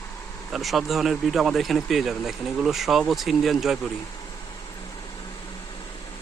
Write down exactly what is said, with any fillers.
তাহলে সব ধরনের ভিডিও আমাদের এখানে পেয়ে যাবেন। দেখেন এগুলো সব হচ্ছে ইন্ডিয়ান জয়পুরি।